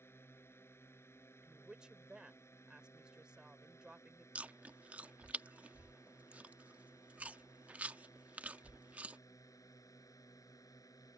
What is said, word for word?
"Which of them?" asked Mistress Salvin, dropping the